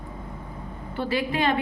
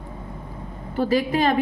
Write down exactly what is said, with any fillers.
तो देखते हैं अभी